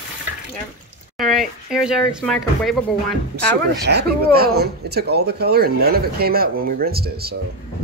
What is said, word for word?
Yep. All right, here's Eric's microwavable one. I'm that super one's happy cool. with that one. It took all the color and none of it came out when we rinsed it, so.